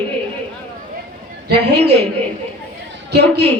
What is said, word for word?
रहेंगे, क्योंकि